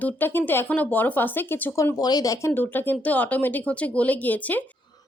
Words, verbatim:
দুধটা কিন্তু এখনও বরফ আছে, কিছুক্ষণ পরেই দেখেন দুধটা কিন্তু অটোমেটিক হচ্ছে গলে গিয়েছে।